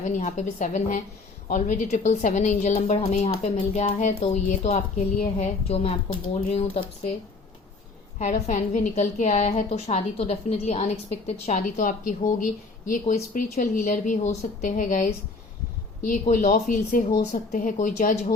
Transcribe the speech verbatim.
यहाँ पे भी सेवन है, already triple seven angel number हमें यहाँ पे मिल गया है। तो ये तो आपके लिए है जो मैं आपको बोल रही हूँ तब से। हेरोफैंट भी निकल के आया है, तो शादी तो डेफिनेटली अनएक्सपेक्टेड शादी तो आपकी होगी। ये कोई स्पिरिचुअल हीलर भी हो सकते हैं गाइज, ये कोई लॉ फील्ड से हो सकते हैं, कोई जज हो